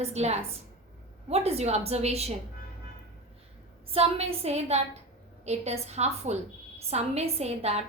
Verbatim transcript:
this glass. What is your observation? Some may say that it is half full. Some may say that